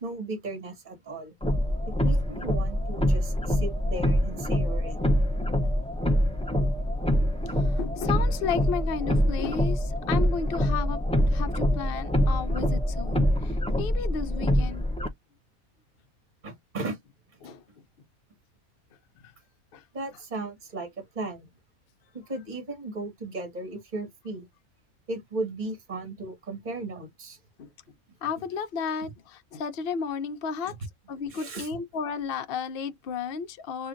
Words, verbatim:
no bitterness at all. It made me want to just sit there and savor it. Sounds like my kind of place. I'm going to have a have to plan a visit soon. Maybe this weekend. That sounds like a plan. We could even go together if you're free. It would be fun to compare notes. I would love that. Saturday morning, perhaps. Uh, We could aim for a, la- a late brunch or